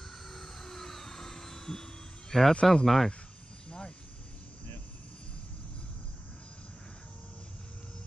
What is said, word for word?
Yeah, that sounds nice.